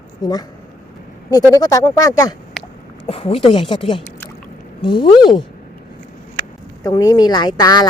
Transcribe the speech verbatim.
นี่นะนี่ตัวนี้ก็ตากว้างๆจ้ะโอ้โหตัวใหญ่จ้ะตัวใหญ่นี่ตรงนี้มีหลายตา